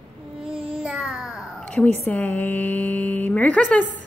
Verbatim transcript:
No. Can we say Merry Christmas?